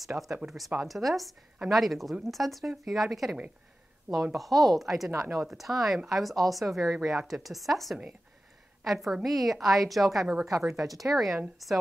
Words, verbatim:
stuff that would respond to this. I'm not even gluten sensitive. You gotta be kidding me. Lo and behold, I did not know at the time, I was also very reactive to sesame. And for me, I joke I'm a recovered vegetarian, so